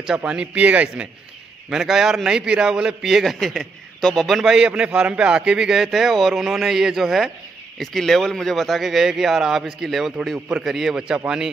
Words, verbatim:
बच्चा पानी पिएगा इसमें। मैंने कहा यार नहीं पी रहा, बोले पिएगा। तो बब्बन भाई अपने फार्म पे आके भी गए थे और उन्होंने ये जो है इसकी लेवल मुझे बता के गए कि यार आप इसकी लेवल थोड़ी ऊपर करिए, बच्चा पानी